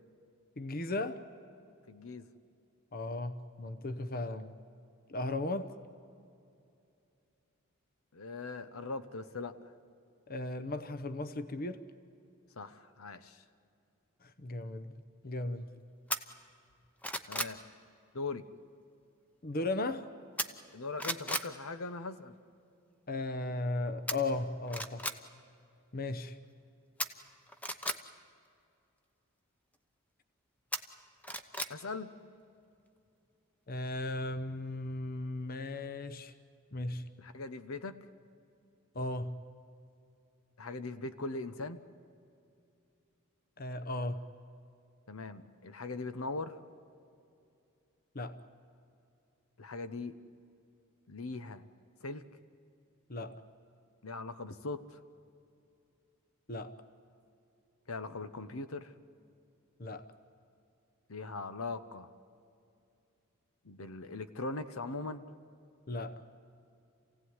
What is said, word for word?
الجيزة. في الجيزة. اه منطقي فعلا. الأهرامات. آه قربت بس لا. آه المتحف المصري الكبير. صح عاش. جامد جامد. تمام. دوري. دور أنا. دورك انت، فكر في حاجة انا هسأل. اه اه اه صح. ماشي. اسأل. آم، ماشي ماشي. الحاجة دي في بيتك؟ اه الحاجة دي في بيت كل انسان؟ اه آه. تمام. الحاجة دي بتنور؟ لا. الحاجة دي ليها سلك؟ لا. ليها علاقة بالصوت؟ لا. ليها علاقة بالكمبيوتر؟ لا. ليها علاقة بالإلكترونيكس عموما؟ لا.